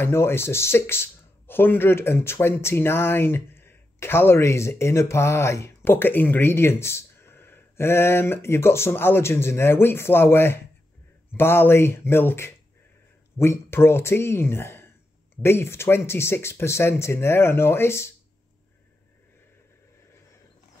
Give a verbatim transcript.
I noticed there's six hundred twenty-nine calories in a pie. Look at ingredients. Um, you've got some allergens in there. Wheat flour, barley, milk, wheat protein. Beef, twenty-six percent in there, I notice.